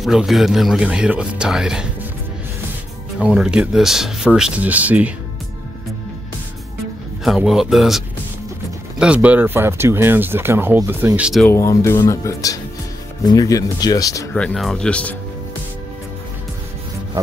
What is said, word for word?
real good, and then we're gonna hit it with the tide. I wanted to get this first to just see how well it does. It does better if I have two hands to kind of hold the thing still while I'm doing it, but I mean, you're getting the gist right now. Just